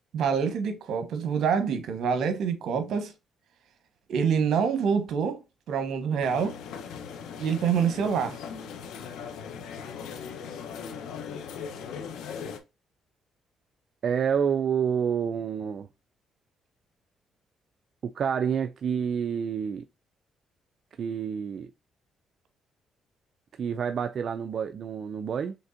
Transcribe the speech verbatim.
Valete de Copas, vou dar dicas. Valete de Copas, ele não voltou para o mundo real e ele permaneceu lá. É o, o carinha que, que, que vai bater lá no boy, no, no boy.